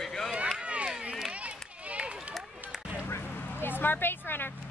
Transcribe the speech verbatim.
There we go. Be a smart base runner.